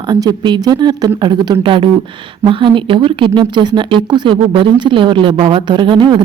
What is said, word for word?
అని చెప్పి జనార్దన్ అడుగుతుంటాడు. మహాని ఎవరు కిడ్నాప్ చేసినా ఎక్కువసేపు భరించలేవర్లే బావా, త్వరగానే